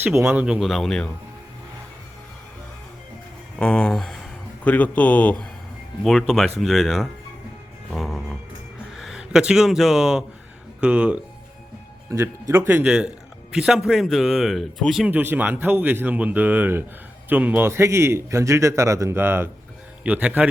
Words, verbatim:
십오만 원 정도 나오네요. 어 그리고 또 뭘 또 말씀드려야 되나? 어 그러니까 지금 저 그 이제 이렇게 이제 비싼 프레임들 조심조심 안 타고 계시는 분들 좀 뭐 색이 변질됐다라든가 요 데칼이